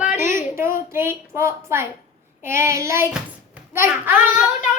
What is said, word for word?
One, two, three, four, five. Hey, like, guys.